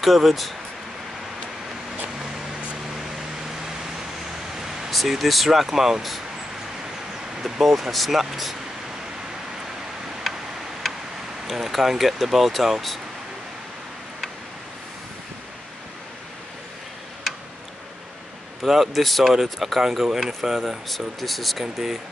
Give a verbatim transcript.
Covered. See this rack mount, the bolt has snapped and I can't get the bolt out. Without this sorted I can't go any further, so this is can be